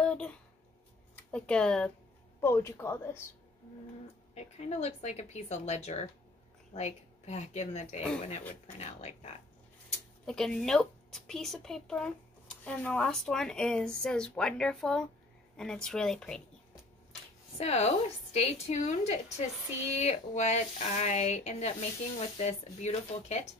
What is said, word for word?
like a, what would you call this? Mm, it kind of looks like a piece of ledger, like back in the day when it would print out like that. Like a note piece of paper. And the last one is says wonderful, and it's really pretty. So stay tuned to see what I end up making with this beautiful kit.